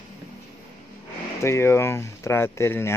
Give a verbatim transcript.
Tai jau tratelnia.